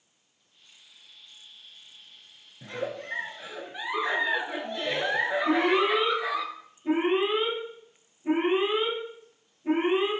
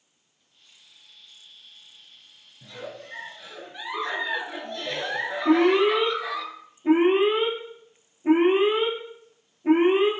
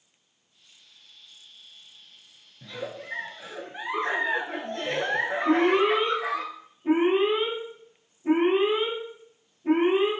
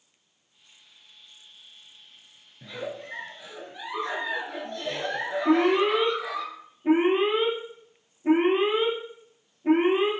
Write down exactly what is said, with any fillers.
(no speech)